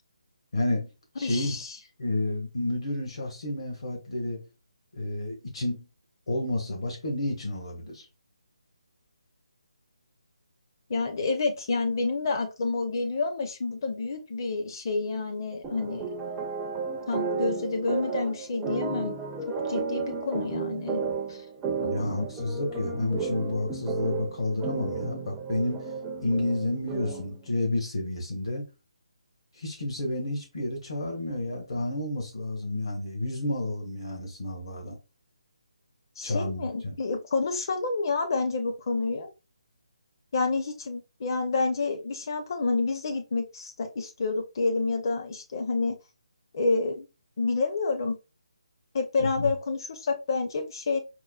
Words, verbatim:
Yani şeyin Ay. e, müdürün şahsi menfaatleri e, için olmasa başka ne için olabilir? Ya evet, yani benim de aklıma o geliyor ama şimdi bu da büyük bir şey, yani hani tam gözle de görmeden bir şey diyemem. Çok ciddi bir konu yani. Ya haksızlık ya. Ben şimdi bu haksızlığı kaldıramam ya. Bak benim İngilizcem biliyorsun C bir seviyesinde. Hiç kimse beni hiçbir yere çağırmıyor ya. Daha ne olması lazım yani? Yüz mü alalım yani sınavlardan? Şey Çağırmak mi? için. Bir konuşalım ya bence bu konuyu. Yani hiç, yani bence bir şey yapalım. Hani biz de gitmek iste- istiyorduk diyelim, ya da işte hani e, bilemiyorum. Hep Ya, beraber konuşursak bence bir şey